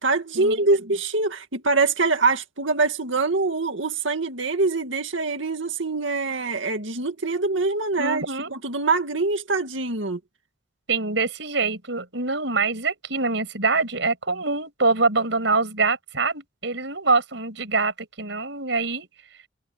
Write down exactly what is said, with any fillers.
Tadinho dos bichinhos. E parece que a, a pulga vai sugando o, o sangue deles e deixa eles, assim, é, é desnutrido mesmo, né? Eles Uhum. ficam tudo magrinhos, tadinho. Sim, desse jeito. Não, mas aqui na minha cidade é comum o povo abandonar os gatos, sabe? Eles não gostam muito de gato aqui, não. E aí